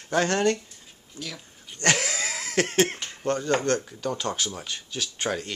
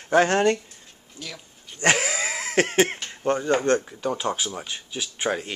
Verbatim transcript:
Right, honey? Yeah. Well, look, look, don't talk so much. Just try to eat.